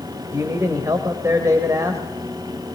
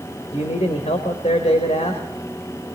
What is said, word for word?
Do you need any help up there? David asked.